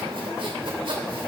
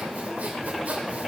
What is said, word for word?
(no speech)